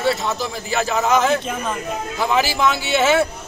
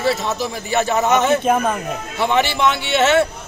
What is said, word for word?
हाथों में दिया जा रहा है। क्या मांग है? हमारी मांग ये है